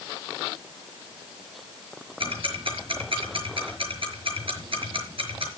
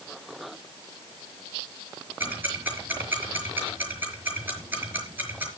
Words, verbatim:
(no speech)